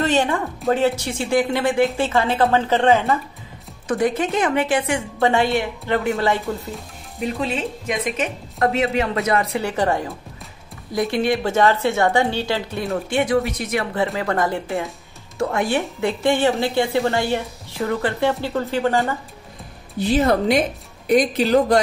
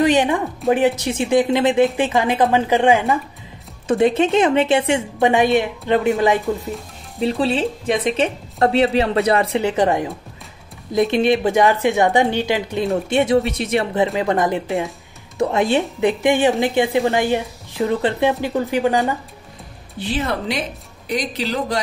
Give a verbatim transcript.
हुई है ना, बड़ी अच्छी सी, देखने में देखते ही खाने का मन कर रहा है ना। तो देखें कि हमने कैसे बनाई है रबड़ी मलाई कुल्फी, बिल्कुल ही जैसे कि अभी अभी हम बाज़ार से लेकर आए हों, लेकिन ये बाज़ार से ज़्यादा नीट एंड क्लीन होती है जो भी चीज़ें हम घर में बना लेते हैं। तो आइए देखते हैं ये हमने कैसे बनाई है। शुरू करते हैं अपनी कुल्फी बनाना। ये हमने एक किलो